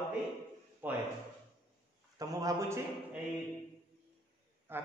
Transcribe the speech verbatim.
point तो मु भाबुची ए